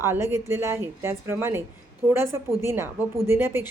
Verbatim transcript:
आलं घेतलेलं आहे. त्याचप्रमाणे थोडासा पुदिना व पुदिन्यापेक्षा